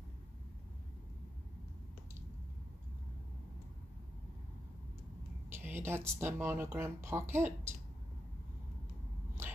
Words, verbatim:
Okay, that's the monogram pocket.